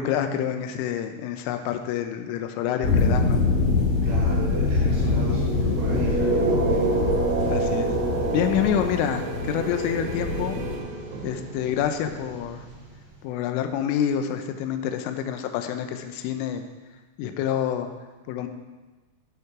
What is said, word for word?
crack, creo, en, ese, en esa parte de, de los horarios que le dan, ¿no? Claro, así es. Bien, mi amigo, mira, qué rápido se iba el tiempo. Este, gracias por, por hablar conmigo sobre este tema interesante que nos apasiona, que es el cine, y espero volvamos